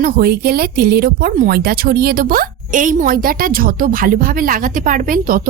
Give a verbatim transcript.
হয়ে গেলে তেলের ওপর ময়দা ছড়িয়ে দেবো। এই ময়দাটা যত ভালোভাবে লাগাতে পারবেন তত